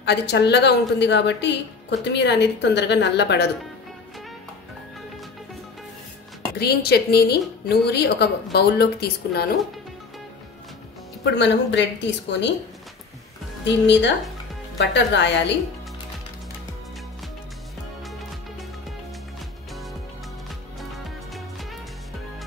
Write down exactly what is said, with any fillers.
అది చల్లగా ఉంటుంది కాబట్టి కొత్తిమీర అనేది తొందరగా నల్లబడదు. గ్రీన్ చట్నీని నూరి ఒక బౌల్లోకి తీసుకున్నాను. ఇప్పుడు మనము బ్రెడ్ తీసుకొని దీని మీద బటర్ రాయాలి.